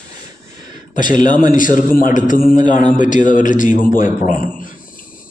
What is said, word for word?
പക്ഷെ എല്ലാ മനുഷ്യർക്കും അടുത്തു നിന്ന് കാണാൻ പറ്റിയത് അവരുടെ ജീവൻ പോയപ്പോഴാണ്.